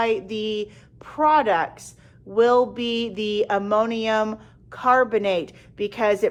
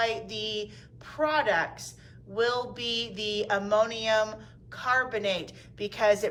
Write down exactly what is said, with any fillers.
the products will be the ammonium carbonate because it